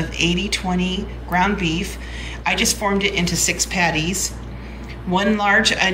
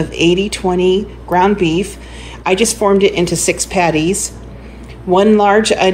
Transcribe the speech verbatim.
eighty twenty ground beef. I just formed it into six patties. One large onion.